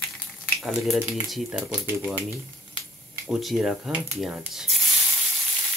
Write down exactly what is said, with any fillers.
কালো জিরা দিয়েছি, তারপর দেবো আমি কুচিয়ে রাখা পেঁয়াজ।